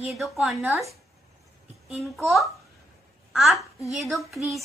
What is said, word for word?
ये दो कॉर्नर्स, इनको आप ये दो क्रीज